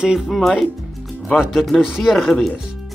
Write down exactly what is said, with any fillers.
Sê vir my, was dit nou seer geweest?